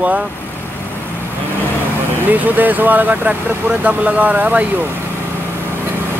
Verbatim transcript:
निशु देशवाल का ट्रैक्टर पूरे दम लगा रहा है भाइयों।